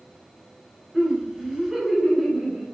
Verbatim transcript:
(no speech)